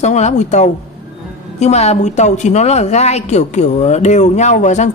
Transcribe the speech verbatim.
xong rồi lát mùi tàu. Nhưng mà mùi tàu thì nó là gai kiểu kiểu đều nhau và răng